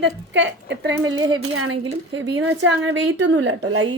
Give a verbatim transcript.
ഇതൊക്കെ എത്രയും വലിയ ഹെവി ആണെങ്കിലും ഹെവി എന്ന് വെച്ചാൽ അങ്ങനെ വെയിറ്റ് ഒന്നുമില്ല കേട്ടോ, ലൈറ്റ്